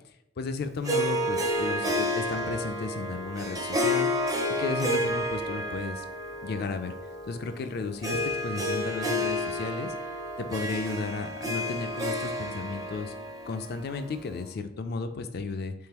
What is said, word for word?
pues de cierto modo pues los están presentes en alguna red social y que de cierta forma pues tú lo puedes llegar a ver. Entonces creo que el reducir esta exposición tal vez en redes sociales te podría ayudar a, a no tener como estos pensamientos constantemente y que de cierto modo pues te ayude